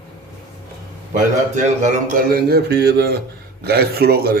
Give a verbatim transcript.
पहला तेल गरम कर लेंगे, फिर गैस स्लो करेंगे।